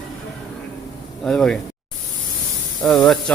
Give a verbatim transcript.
Hadi bakayım. Evet.